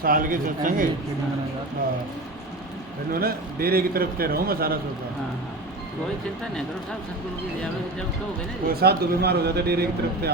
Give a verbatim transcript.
साल के सत्संग है डेरे की तरफ से रहूँ मैं सारा सोचा कोई चिंता नहीं करो साहब, सतगुरु की दया में जब कहोगे ना वो साहब तो बीमार हो जाता डेरे की तरफ से